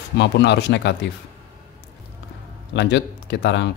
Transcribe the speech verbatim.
maupun arus negatif. Lanjut kita rangkai.